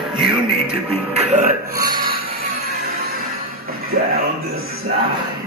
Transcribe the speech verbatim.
You need to be cut down the side.